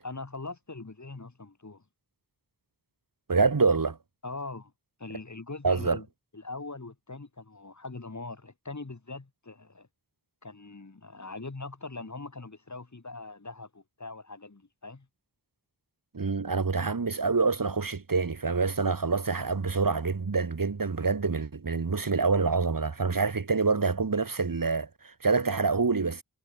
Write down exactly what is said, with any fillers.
انا خلصت الجزئين اصلا بتوع. بجد والله؟ اه، ال- الجزء هزر. ال- الاول والتاني كانوا حاجه دمار. التاني بالذات آه، كان عاجبني اكتر لان هم كانوا بيسرقوا فيه بقى ذهب وبتاع والحاجات دي، فاهم. مم، انا متحمس قوي اصلا اخش التاني، فاهم؟ بس انا خلصت الحلقات بسرعه جدا جدا بجد من من الموسم الاول العظمه ده، فانا مش عارف التاني برضه هيكون بنفس ال مش عايزك تحرقهولي بس.